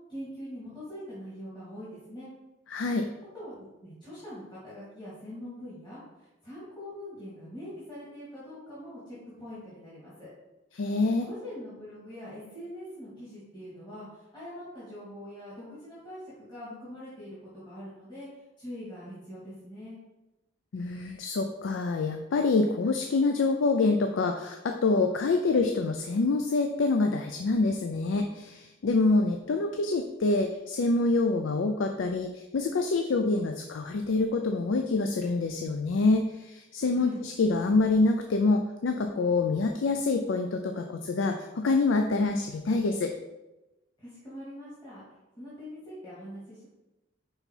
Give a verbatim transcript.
研究に基づいた内容が多いですね。はい。あとはですね、著者の肩書きや専門分野、参考文献が明記されているかどうかもチェックポイントになります。へえ。個人のブログや エスエヌエス の記事っていうのは、誤った情報や独自の解釈が含まれていることがあるので、注意が必要ですね。うーん、そっか。やっぱり公式な情報源とか、あと書いてる人の専門性ってのが大事なんですね。でもネットの記事って専門用語が多かったり、難しい表現が使われていることも多い気がするんですよね。専門知識があんまりなくても、なんかこう見分けやすいポイントとかコツが他にもあったら知りたいです。かしこまりました。その点についてお話しし